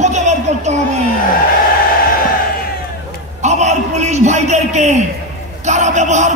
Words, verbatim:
খুঁজে বের করতে হবে। আমার পুলিশ ভাইদেরকে কারা ব্যবহার